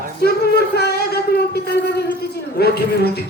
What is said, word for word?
যখন মোর খাওয়া যখন পিতার বাড়ি হতেছিল ও কি বিভূতি